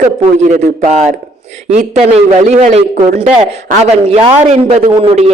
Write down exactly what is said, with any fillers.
சிக்கப் போகிறது பார். இத்தனை வழிகளை கொண்ட அவன் யார் என்பது உன்னுடைய